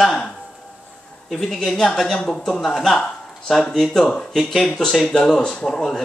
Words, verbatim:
Ibinigay niya ang kanyang bugtong na anak. Sabi dito, He came to save the lost for all